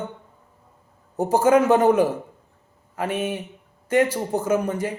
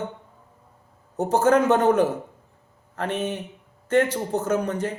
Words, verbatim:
उपकरण बनवलं आणि तेच उपक्रम म्हणजे